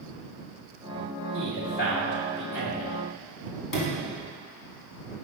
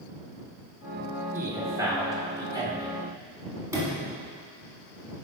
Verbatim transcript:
He had found the enemy.